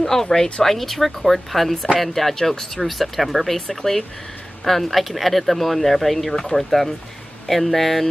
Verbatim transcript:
Alright, so I need to record puns and dad jokes through September, basically. Um, I can edit them while I'm there, but I need to record them. And then